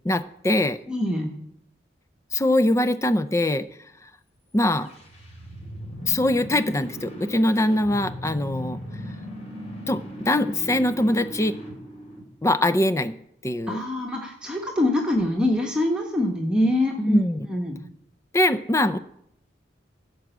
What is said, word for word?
なっえてえ。そう言われたので、まあそういうタイプなんですよ。うちの旦那はあの、と男性の友達はありえないっていう。ああ、ま、そういう方も中にはね、いらっしゃいますのでね。うん、うん。うん。で、まあ